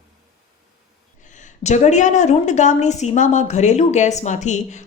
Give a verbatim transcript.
ઝઘડિયાના રૂંડ ગામની સીમામાં ઘરેલું ગેસમાંથી